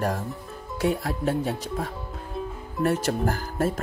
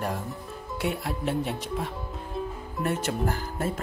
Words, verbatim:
ដើមគេអាចដឹងយ៉ាងច្បាស់នៅចំណាស់នៃ